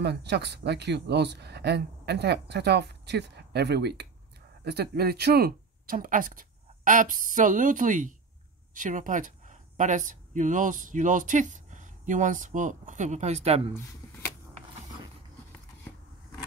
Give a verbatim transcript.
sharks like you lose an entire set of teeth every week. Is that really true? Chomp asked. Absolutely, she replied. But as you lose, you lose teeth, new ones will quickly replace them.